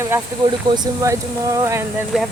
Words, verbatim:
We have to go to Koh Samui tomorrow, and then we have